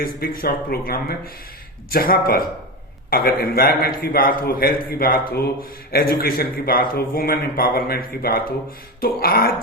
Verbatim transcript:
इस big shot programme में, जहां पर अगर एनवायरनमेंट की बात हो, हेल्थ की बात हो, एजुकेशन की बात हो, वुमेन एम्पावरमेंट की बात हो, तो आज